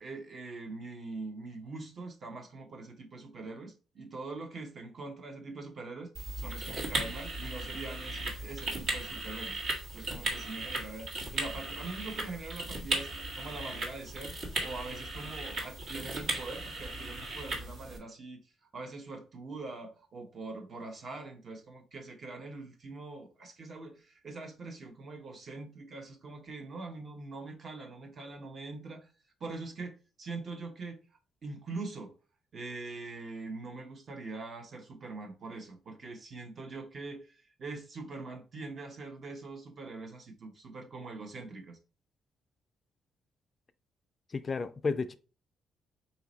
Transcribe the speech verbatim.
eh, eh, mi, mi gusto está más como por ese tipo de superhéroes y todo lo que esté en contra de ese tipo de superhéroes son los que me caen mal y no serían ese, ese tipo de superhéroes. Entonces como que sí me genera, y la parte, a mí lo que me genera la partida es como la manera de ser o a veces como adquieren el poder, que adquieren el poder de una manera así a veces suertuda o por, por azar, entonces como que se crean el último, es que esa, esa expresión como egocéntrica, eso es como que no, a mí no, no me cala, no me cala, no me entra, por eso es que siento yo que incluso eh, no me gustaría ser Superman por eso, porque siento yo que es, Superman tiende a ser de esos superhéroes así súper como egocéntricos. Sí, claro, pues de hecho,